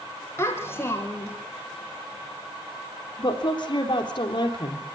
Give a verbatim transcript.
Upsetting. But folks hereabouts don't like her.